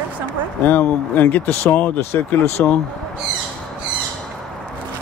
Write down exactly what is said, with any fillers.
somewhere? Uh, and get the saw, the circular saw.